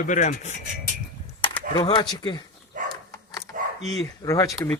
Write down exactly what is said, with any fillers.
Беремо рогачики і рогачиками